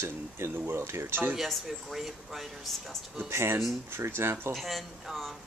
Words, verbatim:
in, in the world here too. Oh yes, we have great writers festivals. The Penn, for example. Penn, um,